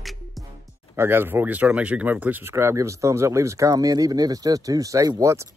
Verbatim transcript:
All right, guys, before we get started, make sure you come over, click subscribe, give us a thumbs up, leave us a comment, even if it's just to say what's